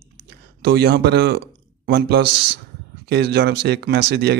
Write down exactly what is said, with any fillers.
तो यहाँ पर वन प्लस के जानब से एक मैसेज दिया